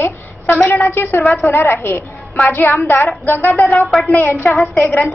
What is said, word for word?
संमेलनाची सुरुवात होणार आहे। माजी आमदार गंगाधरराव पटणे यांच्या हस्ते ग्रंथ